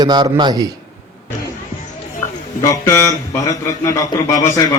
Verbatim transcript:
येणार नाही. Doctor Bharat Ratna doctor Babasaheb